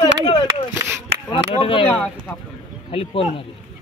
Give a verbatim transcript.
खाली पोल मारी